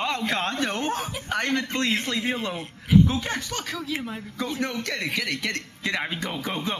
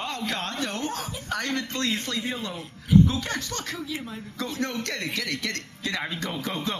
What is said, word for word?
Oh, God, no. Ivan, please, leave me alone. Go catch the cookie, Ivan. Go, no, get it, get it, get it. Get it, Ivan, go, go, go.